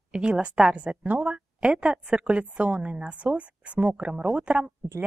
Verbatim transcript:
Villa Star Z Nova – это циркуляционный насос с мокрым ротором для